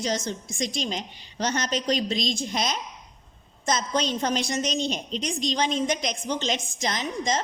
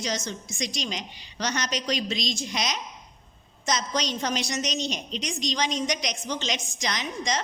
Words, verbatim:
जो सिटी में वहाँ पे कोई ब्रिज है तो आपको इन्फॉर्मेशन देनी है. It is given in the text book. Let's turn the